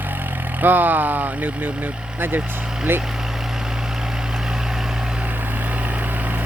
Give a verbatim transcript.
ก็หนึบหนึบหนึบน่าจะเละ